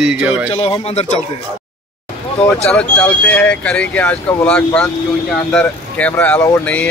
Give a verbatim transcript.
ठीक है भाई, चलो हम अंदर चलते हैं। तो चलो चलते हैं, करेंगे आज का व्लॉग बंद क्योंकि अंदर कैमरा अलाउड नहीं है।